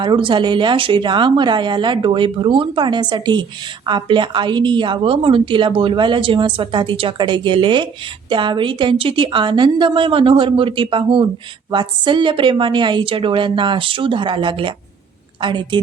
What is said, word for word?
भारूड झालेल्या श्रीरामरायाला डोळे भरून पाहण्यासाठी आपल्या आईने यावं म्हणून तिला बोलवायला जेव्हा स्वतः तिच्याकडे गेले, त्यावेळी त्यांची ती आनंदमय मनोहर मूर्ती पाहून वात्सल्य प्रेमाने आईच्या डोळ्यांना अश्रुधारा लागल्या आणि ती